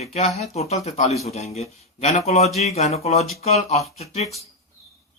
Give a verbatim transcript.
क्या है, टोटल तैंतालीस हो जाएंगे। Gynaecology, gynaecological obstetrics,